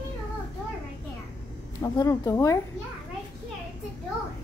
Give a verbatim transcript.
A little door right there. A little door? Yeah, right here. It's a door.